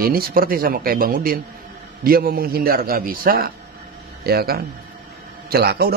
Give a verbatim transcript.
Ini seperti sama kayak Bang Udin, dia mau menghindar gak bisa, ya kan, celaka udah